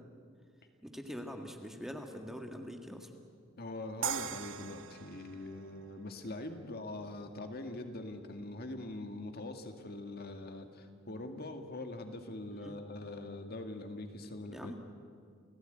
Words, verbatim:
انكيتيا بيلعب مش مش بيلعب في الدوري الامريكي اصلا. هو هقول لك عليه دلوقتي، بس لعيب تعبان جدا، كان مهاجم متوسط في ال- في اوروبا، وهو اللي هداف الدوري الامريكي السنه اللي يا فاتت. عم